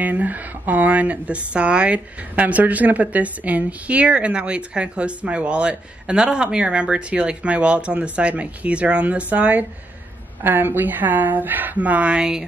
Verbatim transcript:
on the side. Um, so we're just gonna put this in here, and that way it's kind of close to my wallet, and that'll help me remember too, like if my wallet's on this side, my keys are on this side. Um, we have my